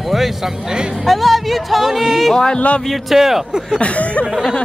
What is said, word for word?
Boy, someday. I love you, Tony. Oh, I love you too.